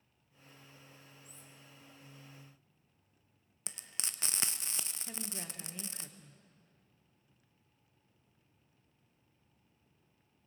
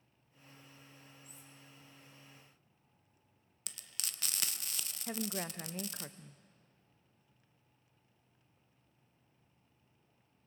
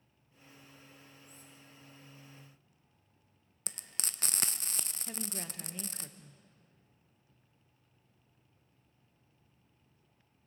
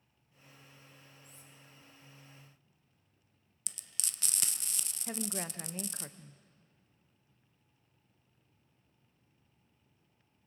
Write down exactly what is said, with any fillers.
Heaven grant our May curtain.